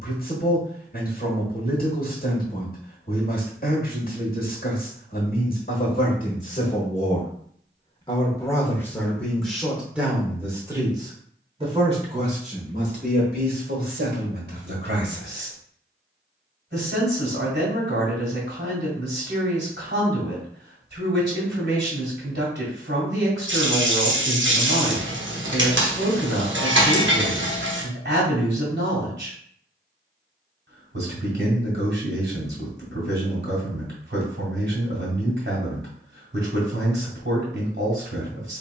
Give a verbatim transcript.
principle, and from a political standpoint, we must urgently discuss a means of averting civil war. Our brothers are being shot down in the streets. The first question must be a peaceful settlement of the crisis. The census are then regarded as a kind of mysterious conduit through which information is conducted from the external world into the mind. They are spoken of as gateways and avenues of knowledge. Was to begin negotiations with the provisional government for the formation of a new cabinet, which would find support in all strata of